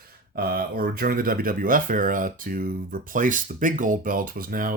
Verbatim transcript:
uh, or during the W W F era, to replace the big gold belt was now